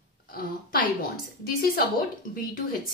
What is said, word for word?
uh, pi bonds. This is about B two H C